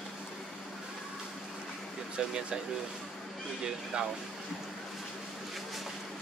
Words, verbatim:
tiền sơn miên sải đưa đưa giờ đầu